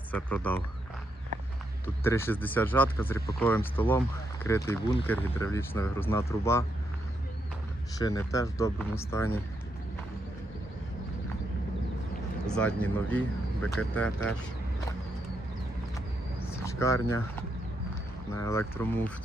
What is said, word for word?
Все продав. Тут три шістдесят жатка з ріпаковим столом, критий бункер, гідравлічна вигрузна труба. Шини теж в доброму стані. Задні нові, БКТ теж. Січкарня на електромуфті.